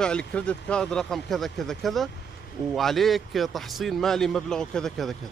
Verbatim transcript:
الكريدت كارد رقم كذا كذا كذا وعليك تحصين مالي مبلغه كذا كذا كذا.